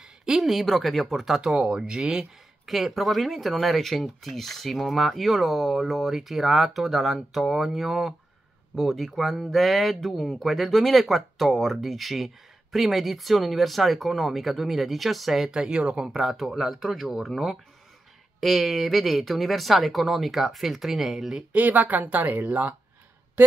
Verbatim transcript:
Il libro che vi ho portato oggi, che probabilmente non è recentissimo, ma io l'ho ritirato dall'Antonio, boh, di quando è? Dunque, del duemilaquattordici, prima edizione universale economica duemiladiciassette, io l'ho comprato l'altro giorno, e vedete, universale economica Feltrinelli, Eva Cantarella.